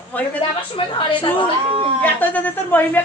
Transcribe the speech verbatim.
মহিমে আবার সময় ধরে না এত যদি তোর মহিমে